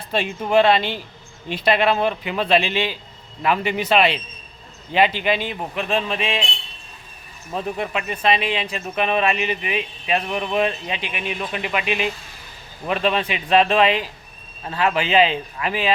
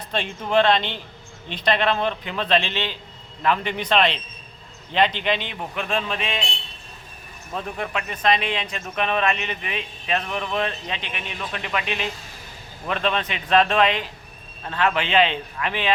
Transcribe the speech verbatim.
जास्त यूट्यूबवर आणि इंस्टाग्रामवर फेमस झालेले नामदेव मिसळ आहेत। या ठिकाणी भोकरदनमध्ये मधुकर पाटील साने यांच्या दुकानावर आलेले होते। त्याचबरोबर या ठिकाणी लोखंडे पाटील, वर्धमान सेठ जाधव आहे आणि हा भैया आहे। आम्ही